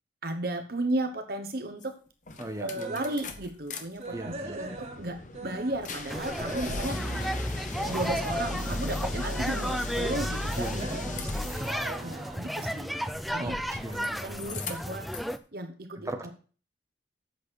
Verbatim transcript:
ada punya potensi untuk, Oh iya, eee, mhm. lari gitu, punya Iya potensi sih. untuk nggak bayar, padahal kamu misalnya di restoran kamu dapatnya cuma lima ratus ribu Iya iya. gitu. Nah, itu yang harus Oh, ditanamkan dulu bahwa kamu yang ikut Ter itu